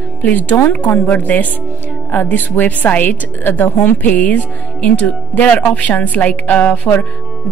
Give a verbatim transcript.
please don't convert this uh, this website, uh, the home page, into, there are options like uh, for